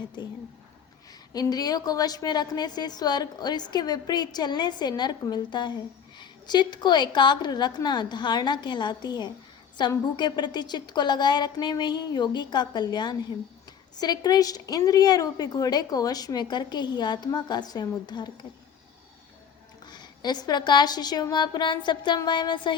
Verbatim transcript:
कहते हैं। इंद्रियों को वश में रखने से स्वर्ग और इसके विपरीत चलने से नरक मिलता है। चित्त को एकाग्र रखना धारणा कहलाती है। शंभु के प्रति चित्त को लगाए रखने में ही योगी का कल्याण है। श्री कृष्ण इंद्रिय रूपी घोड़े को वश में करके ही आत्मा का स्वयं उद्धार करे। इस प्रकार से शिव महापुराण सप्तम वाय में